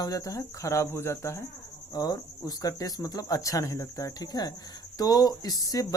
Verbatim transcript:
हो जाता है, ख़राब हो जाता है और उसका टेस्ट मतलब अच्छा नहीं लगता है। ठीक है, तो इससे